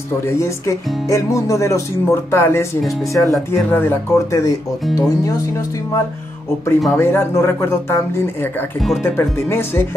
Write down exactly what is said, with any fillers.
historia, y es que el mundo de los inmortales, y en especial la tierra de la corte de otoño, si no estoy mal, o primavera, no recuerdo tan bien a qué corte pertenece,